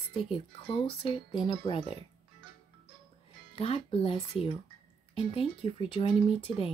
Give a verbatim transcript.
sticketh closer than a brother. God bless you, and thank you for joining me today.